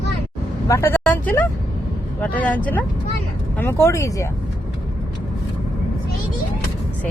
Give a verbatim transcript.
ବାଟ ଜାଣିଛୁ ନା ବାଟ ଜାଣିଛୁ ନା ଆମେ କୋଉଠିକି ଯିବା?